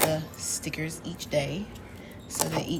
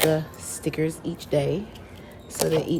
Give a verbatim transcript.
the stickers each day so that each